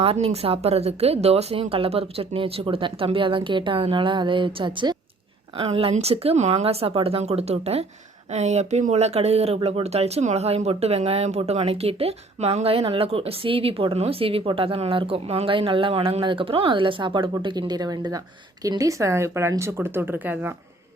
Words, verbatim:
Morning சாப்பிட்றதுக்கு தோசையும் கடலப்பருப்பு சட்னியும் வச்சு கொடுத்தேன். தம்பி அதான் கேட்டேன், அதனால் அதை வச்சாச்சு. லஞ்சுக்கு மாங்காய் சாப்பாடு தான் கொடுத்து விட்டேன். எப்பயும் போல் கடுகு கருவேப்பிலை போட்டு தாளித்து மிளகாயும் போட்டு வெங்காயம் போட்டு வணக்கிட்டு மாங்காயை நல்லா சீவி போடணும். சீவி போட்டால் தான் நல்லாயிருக்கும். மாங்காயும் நல்லா வணங்கினதுக்கப்புறம் அதில் சாப்பாடு போட்டு கிண்டிட வேண்டியதான். கிண்டி ச இப்போ லஞ்சு கொடுத்து விட்ருக்கேன். அதுதான்.